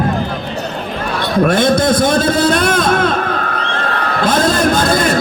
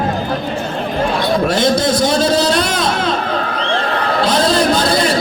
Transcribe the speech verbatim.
రైతు సోదరులారా